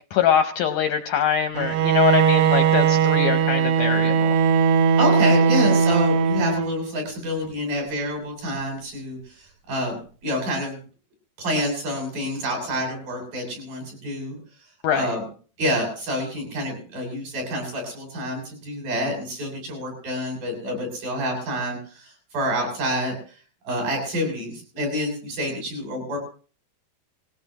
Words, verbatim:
put off till a later time or you know what I mean? Like, those three are kind of variable. Okay, yeah, so you have a little flexibility in that variable time to, uh, you know, kind of plan some things outside of work that you want to do. Right. Uh, yeah, so you can kind of uh, use that kind of flexible time to do that and still get your work done, but uh, but still have time for outside uh, activities. And then you say that you are work